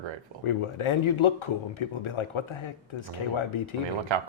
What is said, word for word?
grateful. We would. And you'd look cool, and people would be like, what the heck does mm-hmm. K Y B T mean? I mean, look how